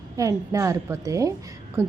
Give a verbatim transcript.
వెంటనే ఆరిపోతాయి. కొంచెం